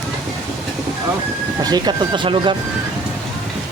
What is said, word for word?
Pasikat ito sa lugar.